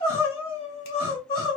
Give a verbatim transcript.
(no speech)